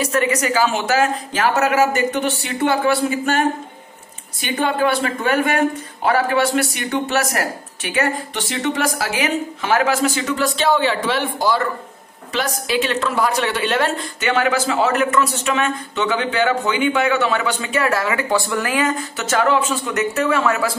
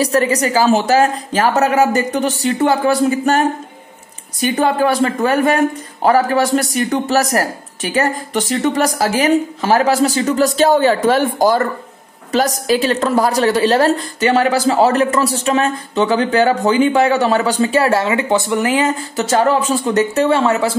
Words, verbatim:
इस तरीके से काम होता है। यहां पर अगर आप देखते हो तो सी टू आपके पास में कितना है, सी टू आपके पास में ट्वेल्व है और आपके पास में सी टू प्लस है, ठीक है। तो सी टू प्लस अगेन हमारे पास में सी टू प्लस क्या हो गया, ट्वेल्व और प्लस एक इलेक्ट्रॉन बाहर चले गए तो इलेवन, तो ये हमारे पास में ऑड इलेक्ट्रॉन सिस्टम है, तो कभी पेयर अप हो ही नहीं पाएगा, तो हमारे पास में क्या है, डायमैग्नेटिक पॉसिबल नहीं है। तो चारों ऑप्शंस को देखते हुए हमारे पास